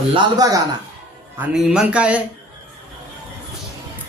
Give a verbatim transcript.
लालबाग आणा आणि मग काय